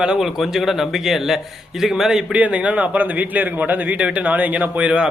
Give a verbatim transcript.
மேலே உங்களுக்கு கொஞ்சம் கூட நம்பிக்கையே இல்லை. இதுக்கு மேலே இப்படியே இருந்தீங்கன்னா நான் அப்புறம் அந்த வீட்டிலே இருக்க மாட்டேன், அந்த வீட்டை விட்டு நானும் எங்கேனா போயிடுவேன்.